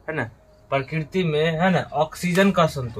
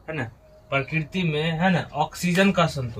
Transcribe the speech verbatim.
है ना, प्रकृति में है ना ऑक्सीजन का संतुलन।